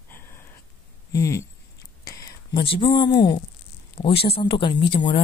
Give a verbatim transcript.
うん。まあ自分はもう、お医者さんとかに見てもら